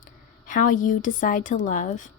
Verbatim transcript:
how you decide to love,